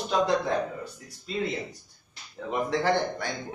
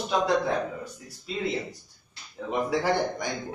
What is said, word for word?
of the travelers experienced, কথা দেখা যায় লাইন